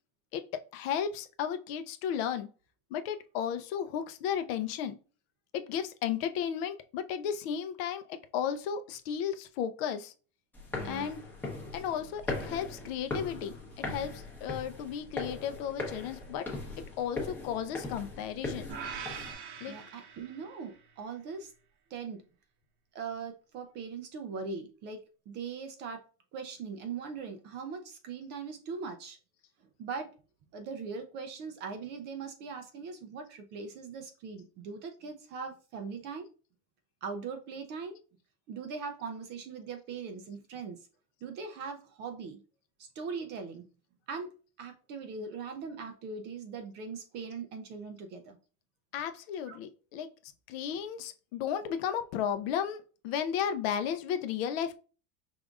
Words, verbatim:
It helps our kids to learn, but it also hooks their attention. It gives entertainment, but at the same time it also steals focus. And and also it helps creativity. It helps uh, to be creative to our children, but it also causes comparison. Yeah, Like, I, you know, all this tend uh, for parents to worry. Like they start questioning and wondering how much screen time is too much. But uh, the real questions I believe they must be asking is what replaces the screen? Do the kids have family time, outdoor playtime? Do they have conversation with their parents and friends? Do they have hobby, storytelling, and activities, random activities that brings parent and children together? absolutely. Like, screens don't become a problem when they are balanced with real life